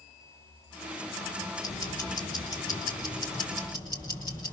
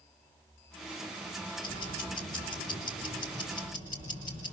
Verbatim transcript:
(no speech)